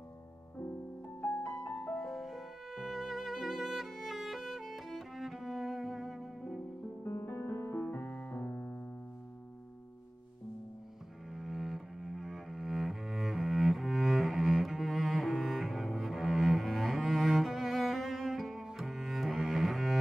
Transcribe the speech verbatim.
(no speech)